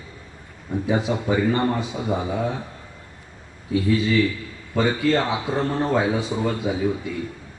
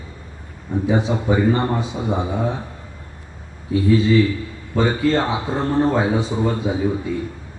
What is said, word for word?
आणि त्याचा परिणाम असा झाला की ही जी परकीय आक्रमण व्हायला सुरुवात झाली होती